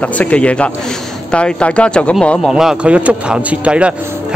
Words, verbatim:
特色嘅嘢㗎。但係大家就咁望一望啦，佢嘅竹棚設計咧。